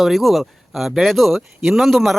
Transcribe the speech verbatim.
ಅವರಿಗೂ ಬೆಳೆದು ಇನ್ನೊಂದು ಮರ